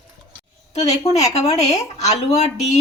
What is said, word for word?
তো দেখুন একেবারে আলু আর ডিম